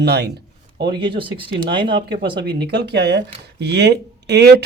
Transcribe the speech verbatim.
nine, और ये जो सिक्सटी नाइन आपके पास अभी निकल के आया है ये एट